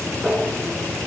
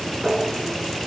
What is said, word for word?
(no speech)